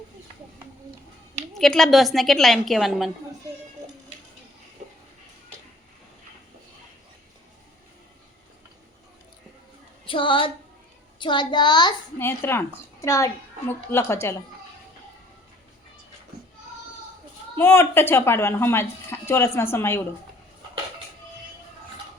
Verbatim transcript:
કેટલા દસ ને કેટલા એમ કહેવાનું મને? છ છ દસ ને ત્રણ ત્રણ લખો. ચાલો મોટો છ પાડવાનો, હમણાં ચોરસમાં સમય એવડો.